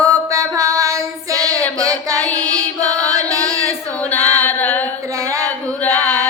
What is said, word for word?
भवन से कई बोली सुना रघुराई।